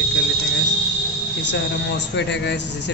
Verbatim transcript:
कर लेते हैं गाइस। ये सारा मॉसफेट है गाइस, जिसे